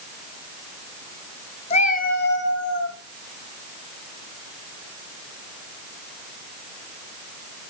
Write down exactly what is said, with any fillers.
(no speech)